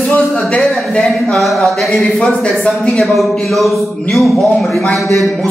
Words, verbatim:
This was uh, there, and then uh, uh, then he refers that something about Tilo's new home reminded